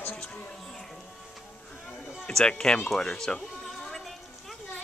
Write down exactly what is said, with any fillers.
Excuse me. It's a camcorder, so